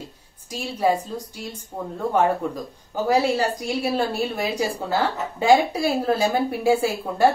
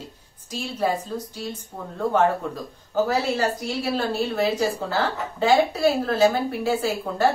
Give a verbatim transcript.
Steel గ్లాసులు steel స్పూన్లు వాడకూడదు. ఒకవేళ ఇలా స్టీల్ గిన్నెలో నీళ్లు వేడి చేసుకున్నా డైరెక్ట్ గా ఇందులో లెమన్ పిండేసేయకుండా